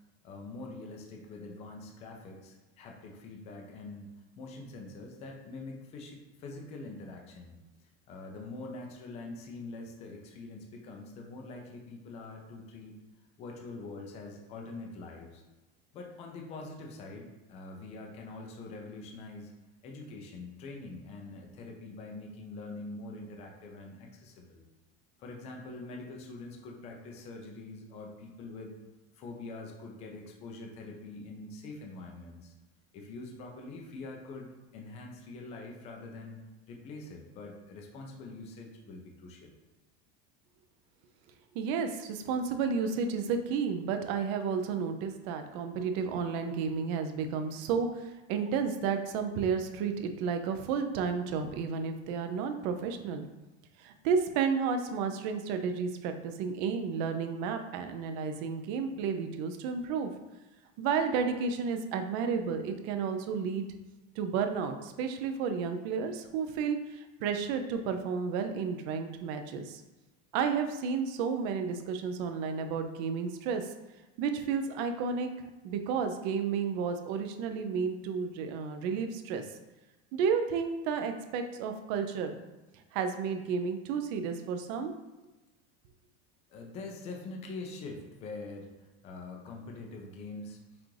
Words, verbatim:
uh, more realistic with advanced graphics, haptic feedback, and motion sensors that mimic physi- physical interaction. Uh, the more natural and seamless the experience becomes, the more likely people are to treat virtual worlds as alternate lives. But on the positive side, uh, V R can also revolutionize education, training, and therapy by making learning more interactive and accessible. For example, medical students could practice surgeries, or people with phobias could get exposure therapy in safe environments. If used properly, V R could enhance real life rather than replace it, but responsible usage will be crucial. Yes, responsible usage is a key, but I have also noticed that competitive online gaming has become so intense that some players treat it like a full time job even if they are not professional. They spend hours mastering strategies, practicing aim, learning map, and analyzing gameplay videos to improve. While dedication is admirable, it can also lead to burnout, especially for young players who feel pressured to perform well in ranked matches. I have seen so many discussions online about gaming stress, which feels iconic because gaming was originally meant to re- uh, relieve stress. Do you think the aspects of culture has made gaming too serious for some? Uh, there's definitely a shift where uh, competitive games